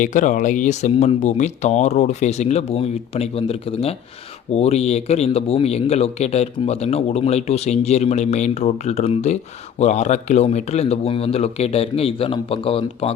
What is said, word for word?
Acre அழகிய செம்மண் பூமி தார் ரோடு ஃபேஸிங்கில் பூமி விற்பனைக்கு வந்திருக்குதுங்க. ஒரு ஏக்கர். இந்த பூமி எங்கே லொக்கேட் ஆகிருக்குன்னு பார்த்தீங்கன்னா உடுமலை டு செஞ்சேரிமலை மெயின் ரோட்டிலிருந்து ஒரு அரை கிலோமீட்டரில் இந்த பூமி வந்து லொக்கேட் ஆகிருக்குங்க. இதுதான் நம்ம பக்கம் வந்து பார்க்க